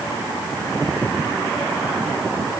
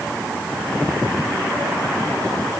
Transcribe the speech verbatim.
(no speech)